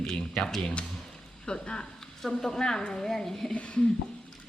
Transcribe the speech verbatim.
เองจับเองสดอ่ะส้มตกน้ำอะไรแบบนี้